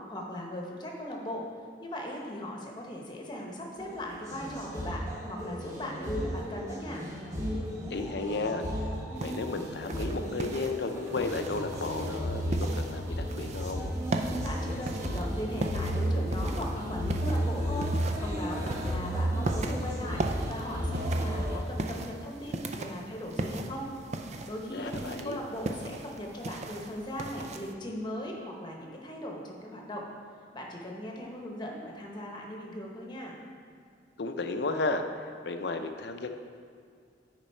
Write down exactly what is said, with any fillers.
hoặc là người phụ trách câu lạc bộ. Như vậy thì họ sẽ có thể dễ dàng sắp xếp lại cái vai trò của bạn hoặc là giúp bạn điều bạn cần đó nha. Chị hay nha. Vậy nếu mình tạm nghỉ một thời gian rồi quay lại câu lạc bộ đó thì có cần làm gì đặc biệt không? Bạn chỉ cần chủ động liên hệ lại với trưởng nhóm hoặc quản lý câu lạc bộ thôi. Thông báo là bạn mong muốn quay lại và họ sẽ là có cần cập nhật thông tin để làm thay đổi gì hay không. Đôi khi câu lạc bộ sẽ cập nhật cho bạn từ thời gian này, lịch trình mới hoặc là những cái thay đổi trong cái hoạt động. Bạn chỉ cần nghe theo các hướng dẫn và tham gia lại như bình thường thôi nha. Cũng tiện quá ha. Vậy ngoài việc tham gia